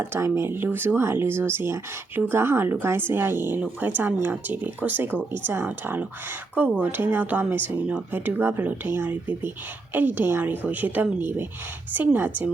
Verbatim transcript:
အတိုင်းပဲလူဆိုးဟာလူဆိုးစရာလူကားဟာလူကိုင်းစရာရင်လို့ခွဲခြားမြောက်ကြည့်ပြီးကိုယ်စိတ်ကိုအကြအောင်ထားလို့ကိုယ့်ကိုထိန်းချောင်းသွားမယ်ဆိုရင်တော့ဘယ်သူကဘယ်လိုထိန်းရပြီးပြီးအဲ့ဒီထိန်းရတွေကိုရေတက်မနေပဲစိတ်နာခြင်း